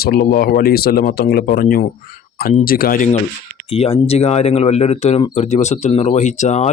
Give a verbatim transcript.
സല്ലല്ലാഹു അലൈഹി വസല്ലമ തങ്ങൾ പറഞ്ഞു, അഞ്ച് കാര്യങ്ങൾ. ഈ അഞ്ച് കാര്യങ്ങൾ വല്ലൊരുത്തരും ഒരു ദിവസത്തിൽ നിർവഹിച്ചാൽ